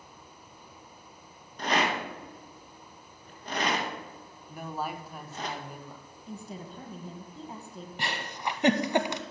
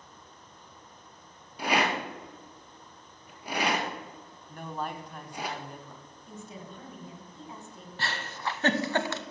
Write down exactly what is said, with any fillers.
No lifetime Sky Myanmar. Instead of harming him, he asked David.